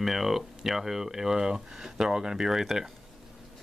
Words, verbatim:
Yahoo, A O L, they're all going to be right there.